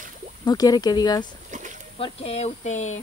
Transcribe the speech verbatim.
No quiere que digas. ¿Por qué usted?